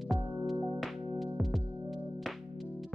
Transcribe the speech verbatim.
(no speech)